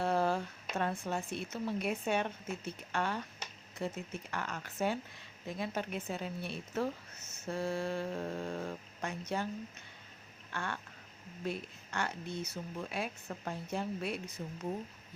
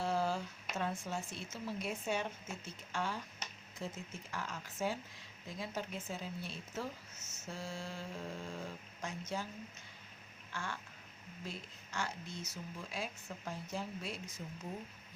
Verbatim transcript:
uh, translasi itu menggeser titik A ke titik A aksen dengan pergeserannya itu sepanjang A, B, A di sumbu X sepanjang B di sumbu